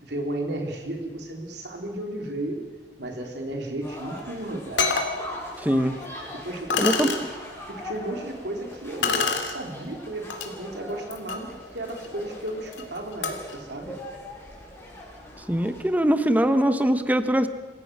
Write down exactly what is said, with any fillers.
veio uma energia que você não sabe de onde veio, mas essa energia te impregna. Sim. Depois tinha um monte de coisa que eu não sabia que eu ia gostar nada, que eram as coisas que eu escutava na época, sabe? Sim, é que no, no final nós somos criaturas